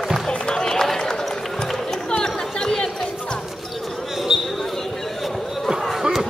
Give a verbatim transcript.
No importa, está bien pensado.